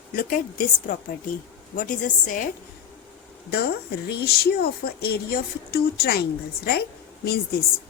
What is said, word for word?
Look at this property. What is it said? The ratio of a area of two triangles, right? Means this.